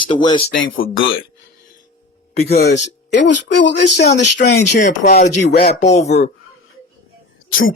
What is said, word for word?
the West thing for good. Because it was, it was, it sounded strange hearing Prodigy rap over two